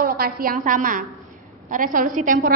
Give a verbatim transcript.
lokasi yang sama. Resolusi temporal